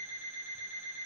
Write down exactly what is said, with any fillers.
(no speech)